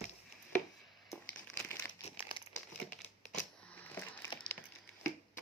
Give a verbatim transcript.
(no speech)